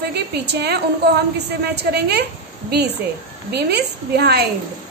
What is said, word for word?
के पीछे हैं उनको हम किससे मैच करेंगे? बी से। B means behind.